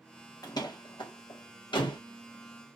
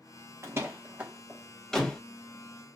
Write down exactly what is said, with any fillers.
(no speech)